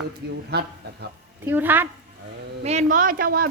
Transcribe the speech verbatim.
คือทิวทัศน์นะครับทิวทัศน์แม่นบ่เจ้าว่า